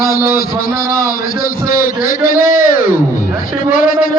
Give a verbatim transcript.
స్పందన విజల్స్ కేకలు